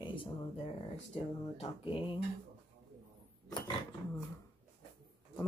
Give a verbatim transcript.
Okay, so they're still talking. Mm.